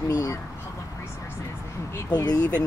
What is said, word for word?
me believe in